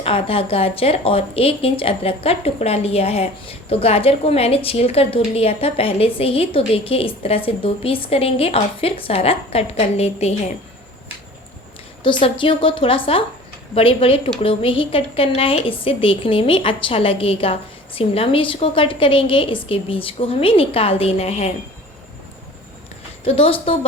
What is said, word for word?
आधा गाजर और एक इंच अदरक का टुकड़ा लिया है। तो गाजर को मैंने छील कर धुल लिया था पहले से ही, तो देखिए इस तरह से दो पीस करेंगे और फिर सारा कट कर लेते हैं। तो सब्जियों को थोड़ा सा बड़े बड़े टुकड़ों में ही कट करना है, इससे देखने में अच्छा लगेगा। शिमला मिर्च को कट करेंगे, इसके बीज को हमें निकाल देना है। तो दोस्तों